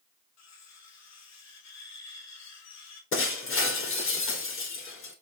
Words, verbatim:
(no speech)